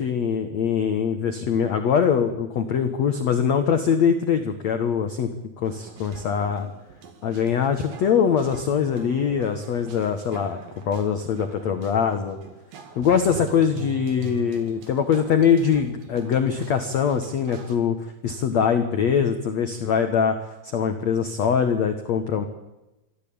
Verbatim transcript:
em investimento. Agora eu, eu comprei um curso, mas não para ser day trade. Eu quero assim começar a ganhar, tipo, ter umas ações ali, ações da, sei lá, comprar umas ações da Petrobras. Eu gosto dessa coisa de... Tem uma coisa até meio de gamificação, assim, né? Tu estudar a empresa, tu ver se vai dar... Se é uma empresa sólida, aí tu compra um,